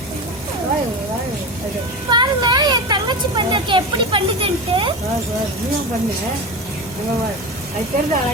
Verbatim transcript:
பாருங்க என் தங்கச்சி பண்ணிருக்க எப்படி பண்ணுதுன்ட்டு பண்ணு அது தெரிஞ்ச